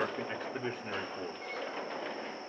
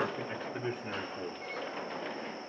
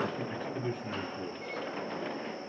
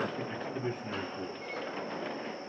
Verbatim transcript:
Exhibitionary Court.